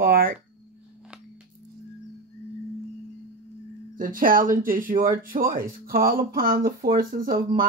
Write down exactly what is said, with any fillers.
part. The challenge is your choice. Call upon the forces of my